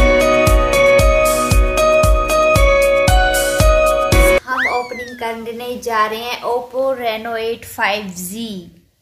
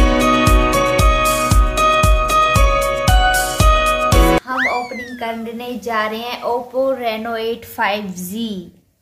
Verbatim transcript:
हम ओपनिंग करने जा रहे हैं Oppo Reno eight five G.